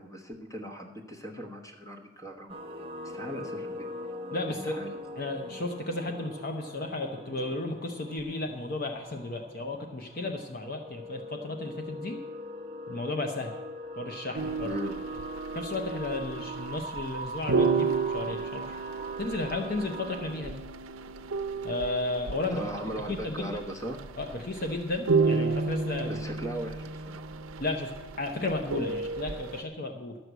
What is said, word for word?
بس انت لو حبيت تسافر ومعكش غير عربية كهرباء استحالة تسافر بيها. لا بس استحالة. انا شفت كذا حد من صحابي الصراحه كنت بقول لهم القصه دي، يقولوا لي لا الموضوع بقى احسن دلوقتي. هو كانت مشكله بس مع الوقت يعني في الفترات اللي فاتت دي الموضوع بقى سهل، حوار الشحن حوار مم. في نفس الوقت احنا مصر الاسبوع العربيه دي في شهرين شهر تنزل، هتحاول تنزل الفتره اللي احنا فيها دي. آه، اولا اه عملوا رخيصه عندك جدا، كهرباء صح؟ اه رخيصه جدا يعني مش عارف نازله. بس شكلها وحش. لا شوف على فكره مقبوله يعني شكلها كشكل مقبول.